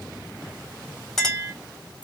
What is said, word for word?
(no speech)